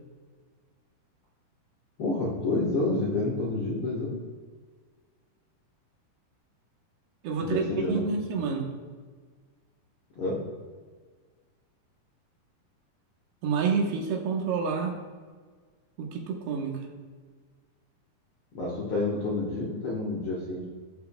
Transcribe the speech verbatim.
Porra, dois anos, vivendo todo dia, dois anos. Eu vou ter Dois que anos é muito. pedir aqui, mano. Hã? O mais difícil é controlar o que tu come, cara. Mas tu tá indo todo dia ou tá indo no dia seguinte?